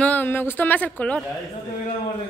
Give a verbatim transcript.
No, me gustó más el color.